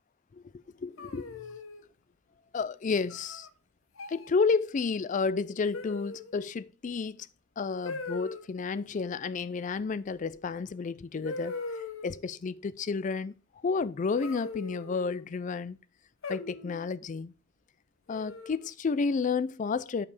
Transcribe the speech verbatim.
Uh, yes, I truly feel uh, digital tools uh, should teach uh, both financial and environmental responsibility together, especially to children who are growing up in a world driven by technology. Uh, kids today learn faster